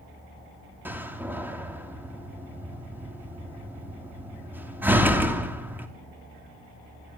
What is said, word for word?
(no speech)